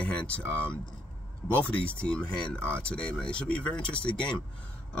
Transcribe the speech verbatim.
hand, um, both of these teams hand uh, today, man. It should be a very interesting game.